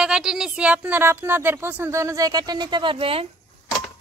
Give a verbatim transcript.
কাটে নিছি, আপনারা আপনাদের পছন্দ অনুযায়ী কাটে নিতে পারবেন।